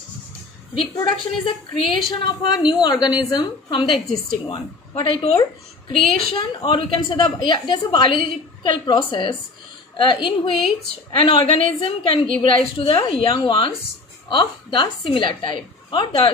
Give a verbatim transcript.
Reproduction is the creation of a new organism from the existing one. What I told, creation, or we can say the yeah, there's a biological process uh, in which an organism can give rise to the young ones of the similar type or the